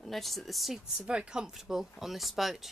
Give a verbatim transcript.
I notice that the seats are very comfortable on this boat.